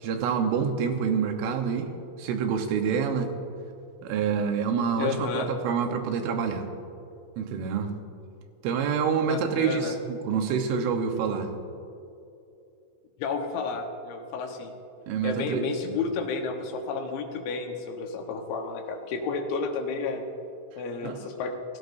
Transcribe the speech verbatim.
Já está há um bom tempo aí no mercado aí. Sempre gostei dela. É, é uma ótima Aham. plataforma para poder trabalhar. Entendeu? Então é o MetaTrader Bacana. cinco. Não sei se você já ouviu falar. Já ouvi falar, já ouvi falar sim. É, É bem, MetaTrader. bem seguro também, né? O pessoal fala muito bem sobre essa plataforma, né, cara? Porque corretora também é, é essas partes